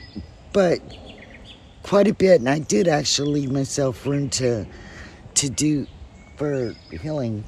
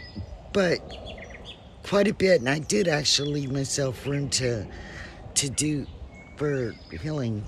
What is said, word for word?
but quite a bit. And I did actually leave myself room to, to do for healing.